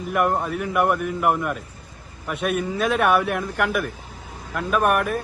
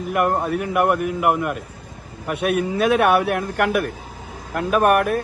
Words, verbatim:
അതിലുണ്ടാവും അതിലുണ്ടാവും എന്ന് പറയും. പക്ഷെ ഇന്നലെ രാവിലെയാണ് ഇത് കണ്ടത്. കണ്ട പാട്